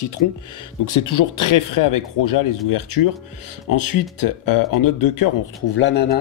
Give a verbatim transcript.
citron. Donc c'est toujours très frais avec Roja, les ouvertures. Ensuite, euh, en note de cœur, on retrouve l'ananas.